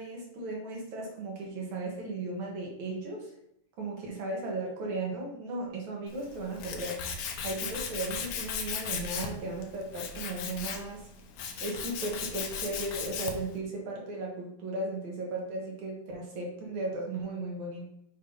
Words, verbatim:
vez tú demuestras como que, que sabes el idioma de ellos, como que sabes hablar coreano, no, esos amigos te van a perder. Hay amigos que a veces tienen una genial, te van a tratar como uno más. Es súper, súper chévere, o sea, sentirse parte de la cultura, sentirse parte así que te acepten, de verdad, es muy, muy bonito.